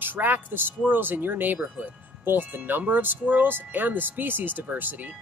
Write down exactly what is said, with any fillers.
track the squirrels in your neighborhood, both the number of squirrels and the species diversity,